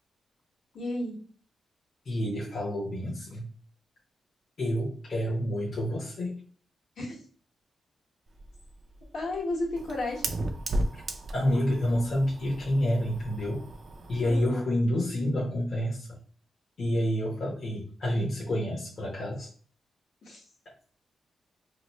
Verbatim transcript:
E ele falou bem assim: Eu quero muito você. Ai, você tem coragem? Amiga, eu não sabia quem era, entendeu? E aí eu fui Uhum. induzindo a conversa. E aí eu falei: A gente se conhece por acaso?